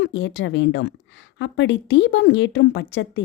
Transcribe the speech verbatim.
ஏற்ற வேண்டும். அப்படி தீபம் ஏற்றும் பட்சத்தில்